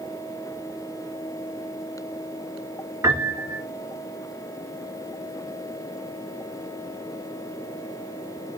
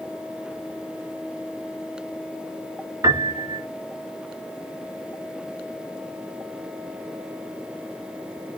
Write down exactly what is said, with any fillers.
(no speech)